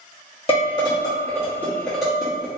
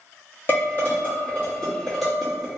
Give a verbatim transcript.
(no speech)